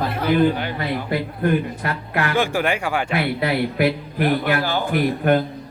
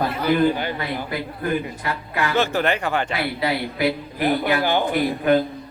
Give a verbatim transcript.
คืนให้เป็นคืนชัดกลางให้ได้เป็นที่ยังที่เพิง